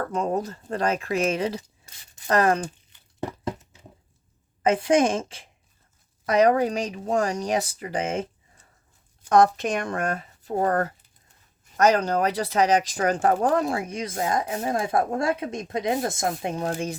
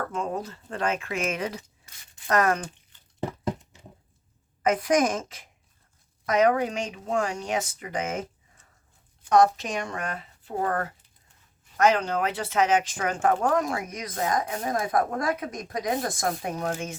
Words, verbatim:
mold that I created. Um, I think I already made one yesterday off camera for, I don't know, I just had extra and thought, well, I'm going to use that. And then I thought, well, that could be put into something one of these